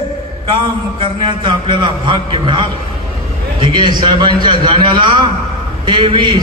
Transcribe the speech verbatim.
काम करण्याचा आपल्याला भाग्य मिळालं. दिघे साहेबांच्या जाण्याला तेवीस